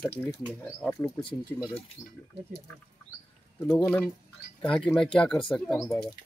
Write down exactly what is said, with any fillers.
तकलीफ में है, आप लोग कुछ इनकी मदद कीजिए। तो लोगों ने कहा कि मैं क्या कर सकता हूँ बाबा।